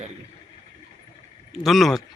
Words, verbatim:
ধন্যবাদ।